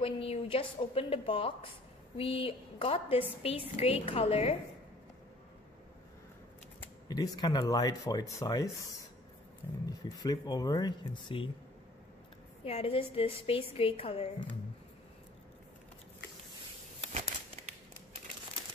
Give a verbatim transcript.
When you just open the box, we got this space gray color. It is kind of light for its size. And if we flip over, you can see. Yeah, this is the space gray color. Mm-hmm.